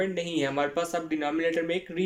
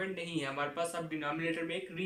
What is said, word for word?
नहीं है, हमारे पास अब डिनोमिनेटर में एक